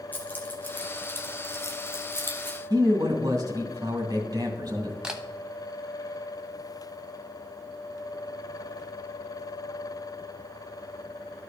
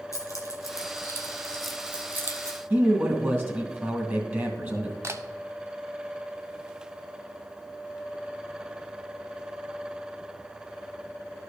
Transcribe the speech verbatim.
He knew what it was to eat flour-baked dampers under...